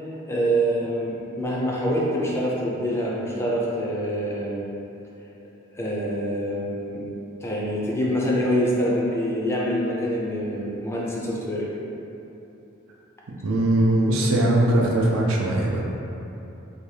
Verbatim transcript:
آآ مهما حاولت مش هتعرف تبدّلها، مش هتعرف ت آمم ت يعني تجيب مثلًا إيه آي يستخدم يعمل مكان ال مهندس الsoftware. إمم، بُص يعني أنا ممكن أختلف معاك شوية بقى.